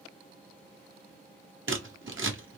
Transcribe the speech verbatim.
(no speech)